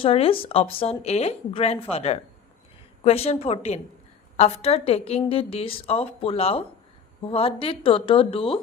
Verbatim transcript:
answer is option A, grandfather. Question fourteen. After taking the dish of pulao, what did Toto do